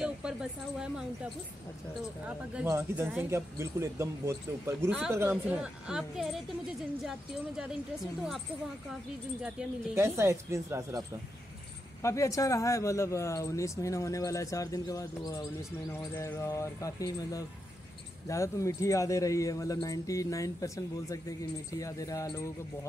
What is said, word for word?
ऊपर बसा हुआ है माउंट आबू। अच्छा, तो अच्छा। आप अगर वहाँ की जनसंख्या बिल्कुल एकदम बहुत ऊपर, गुरु शिखर का नाम सुना? आप कह रहे थे मुझे जनजातियों में ज्यादा इंटरेस्ट है, तो आपको वहाँ काफी जनजातियाँ मिलेंगी। कैसा एक्सपीरियंस रहा सर आपका? काफ़ी अच्छा रहा है, मतलब उन्नीस महीना होने वाला है, चार दिन के बाद वो उन्नीस महीना हो जाएगा और काफ़ी मतलब ज़्यादा तो मीठी यादें रही है, मतलब नाइन्टी नाइन परसेंट बोल सकते हैं कि मीठी यादें रहा लोगों को बहुत।